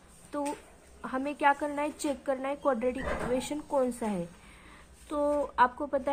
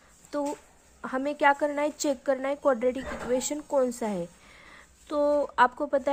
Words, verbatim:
तो हमें क्या करना है, चेक करना है क्वाड्रेटिक इक्वेशन कौन सा है। तो आपको पता